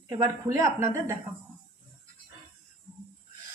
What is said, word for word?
এবার খুলে আপনাদের দেখাবো।